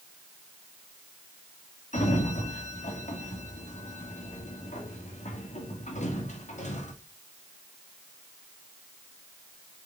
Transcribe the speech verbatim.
(no speech)